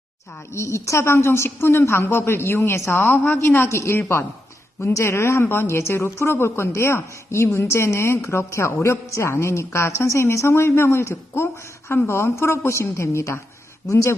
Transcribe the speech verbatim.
자, 이 이 차 방정식 푸는 방법을 이용해서 확인하기 일 번 문제를 한번 예제로 풀어볼 건데요. 이 문제는 그렇게 어렵지 않으니까 선생님의 설명을 듣고 한번 풀어보시면 됩니다. 문제